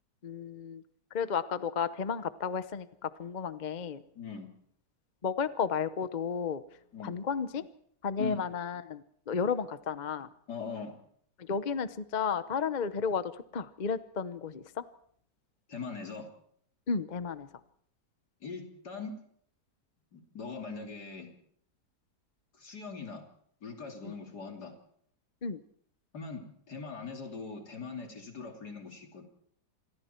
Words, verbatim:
음, 그래도 아까 너가 대만 갔다고 했으니까 궁금한 게, 음, 먹을 거 말고도 음, 관광지? 다닐 음, 만한, 너 여러 번 갔잖아. 어, 어. 여기는 진짜 다른 애들 데려가도 좋다. 이랬던 곳이 있어? 대만에서 응, 대만에서. 일단 너가 만약에 그 수영이나 물가에서 응, 노는 걸 좋아한다 응. 하면 대만 안에서도 대만의 제주도라 불리는 곳이 있거든.